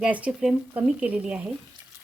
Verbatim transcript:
गॅसची फ्लेम कमी केलेली आहे.